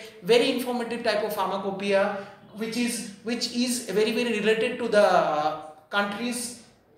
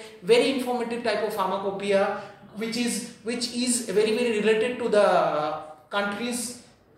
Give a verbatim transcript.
very informative type of pharmacopoeia, which is which is very very related to the uh, country's